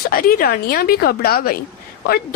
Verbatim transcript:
सारी रानियां भी घबरा गईं और